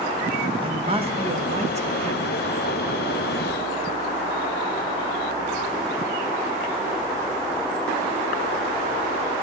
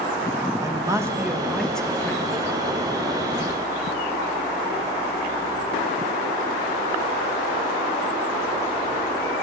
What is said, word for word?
I must be alert.